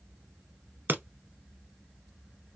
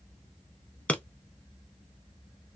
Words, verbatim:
(no speech)